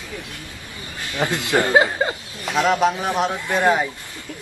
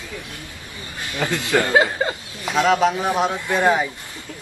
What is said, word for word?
সারা বাংলা ভারত বেড়াই।